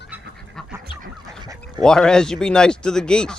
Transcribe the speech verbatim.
Juarez, you be nice to the geese.